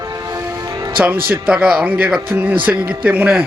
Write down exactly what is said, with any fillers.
잠시 있다가 안개 같은 인생이기 때문에